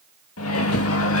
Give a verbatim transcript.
(no speech)